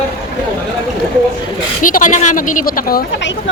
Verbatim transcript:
Dito ka lang ha, maglilibot ako.